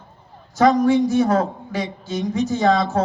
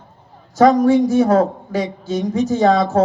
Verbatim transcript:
ช่องวิ่งที่หกเด็กหญิงพิทยาคม